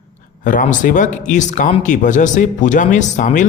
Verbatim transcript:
राम सेवक इस काम की वजह से पूजा में शामिल